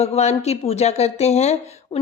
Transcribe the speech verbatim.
भगवान की पूजा करते हैं।